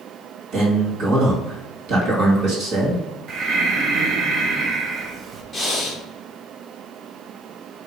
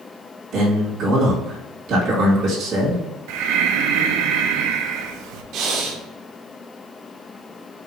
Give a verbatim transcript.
Then go along, Doctor Arnquist said.